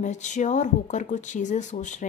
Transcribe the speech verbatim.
Mature होकर कुछ चीज़ें सोच रहे हैं।